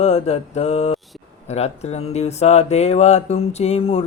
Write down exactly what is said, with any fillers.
दत्त रात्रंदिवसा देवा तुमची मूर्ती